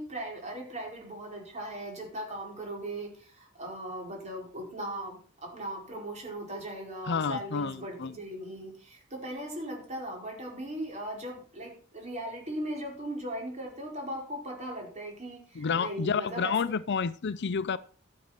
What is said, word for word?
Private, अरे private बहुत अच्छा है, जितना काम करोगे अ, मतलब उतना अपना प्रमोशन होता जाएगा, हाँ, सैलरीज हाँ, बढ़ती हाँ। जाएंगी। तो पहले ऐसे लगता था, बट अभी अ, जब लाइक रियलिटी में जब तुम ज्वाइन करते हो तब आपको पता लगता है कि ग्राउंड नहीं, जब आप मतलब ग्राउंड ऐसे। पे पहुंचते हो तो चीजों का